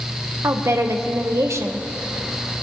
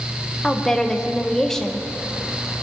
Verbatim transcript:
How better the humiliation?